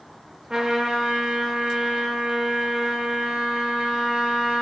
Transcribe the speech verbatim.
(no speech)